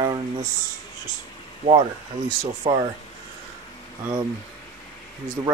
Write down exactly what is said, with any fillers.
And this is just water, at least so far. Um, here's the